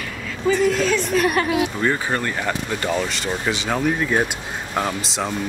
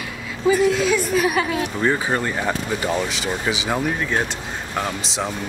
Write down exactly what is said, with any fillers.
What is that? We are currently at the dollar store because Janelle needed to get um, some